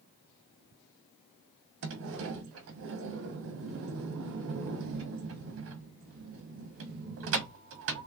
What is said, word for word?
(no speech)